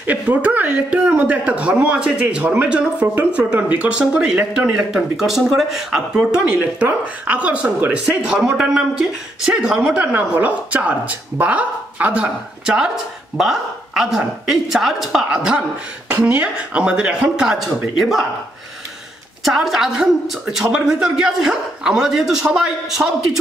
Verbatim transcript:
এই প্রোটন আর ইলেকট্রনের মধ্যে একটা ধর্ম আছে যে ধর্মের জন্য প্রোটন প্রোটন বিকর্ষণ করে, ইলেকট্রন ইলেকট্রন বিকর্ষণ করে, আর প্রোটন ইলেকট্রন আকর্ষণ করে। সেই ধর্মটার নাম কি? সেই ধর্মটার নাম হলো চার্জ বা আধান। চার্জ বা আধান, এই চার্জ বা আধান নিয়ে আমাদের এখন কাজ হবে। এবার চার্জ আধান সবার ভেতর কি আছে? হ্যাঁ, আমরা যেহেতু সবাই সব কিছু